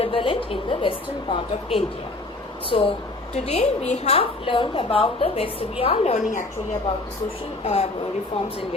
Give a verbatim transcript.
prevalent in the western part of India. So today we have learned about the west. We are learning actually about the social uh, reforms in